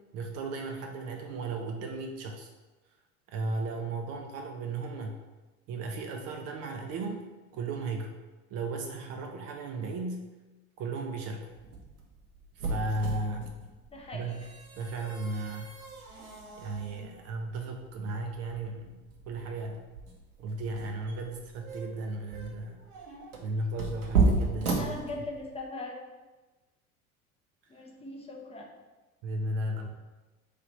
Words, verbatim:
بيختاروا دايما حد من عيلتهم ولو قدام مية شخص. آه لو الموضوع متعلق بإن هما يبقى فيه آثار دم على إيديهم كلهم هيجروا، لو بس هيحركوا الحاجة من بعيد كلهم بيشاركوا. ف ده ده حقيقي. ده فعلا آه، يعني أنا متفق معاك يعني في كل حاجة قلتيها. يعني أنا بجد استفدت جدا من ال- من النقاش ده وحبيت جدا وانا يعني. بجد اللي استفدت. ميرسي، شكرا. بإذن الله.